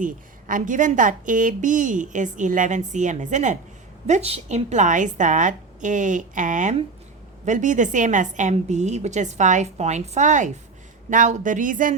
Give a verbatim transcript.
I'm given that A B is eleven centimeters, isn't it? Which implies that A M will be the same as M B, which is five point five. Now, the reason